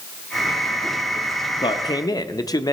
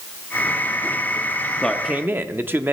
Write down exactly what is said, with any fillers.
But came in, and the two men